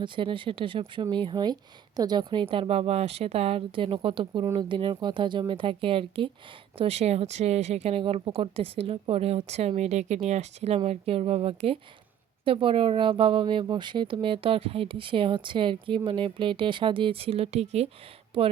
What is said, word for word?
হচ্ছে না সেটা সবসময়ই হয়। তো যখনই তার বাবা আসে তার যেন কত পুরনো দিনের কথা জমে থাকে আর কি। তো সে হচ্ছে সেখানে গল্প করতেছিল, পরে হচ্ছে আমি ডেকে নিয়ে আসছিলাম আর কি ওর বাবাকে। তো পরে ওরা বাবা মেয়ে বসে, তো মেয়ে তো আর খায়নি, সে হচ্ছে আর কি মানে প্লেটে সাজিয়েছিল ঠিকই, পরে